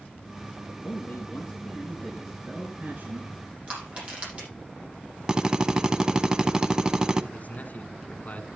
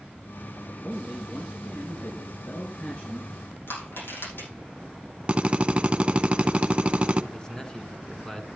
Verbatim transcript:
Only once again did his fell passion. His nephew replied.